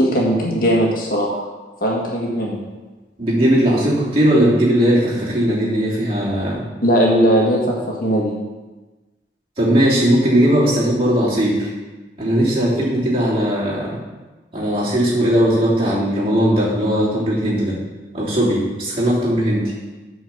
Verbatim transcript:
كان كان جامد الصراحة، فممكن اجيب منه. بتجيب العصير كوكتيل ولا بتجيب اللي هي الفخفخينة دي اللي هي فيها؟ لا، ال- اللي هي الفخفخينة دي. طب ماشي، ممكن نجيبها بس هجيب برضه عصير. انا نفسي هفكني كده على على العصير اسمه ايه دوت اللي هو بتاع رمضان ده اللي هو تمر الهند ده، او سوري بس خلينا في تمر هندي.